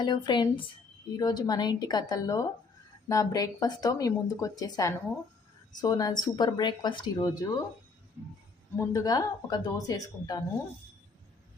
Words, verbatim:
Hello friends, ఈరోజు మన ఇంటి కథల్లో నా బ్రేక్ఫాస్ట్తో మీ ముందుకు వచ్చేసాను. సో నా సూపర్ బ్రేక్ఫాస్ట్ ఈరోజు. ముందుగా ఒక దోశ వేసుకుంటాను.